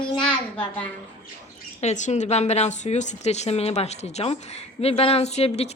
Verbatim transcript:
Merhaba ben. Evet, şimdi ben Beren Su'yu streçlemeye başlayacağım. Ve Beren Su'ya bir iki